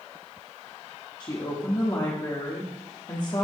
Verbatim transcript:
She opened the library and saw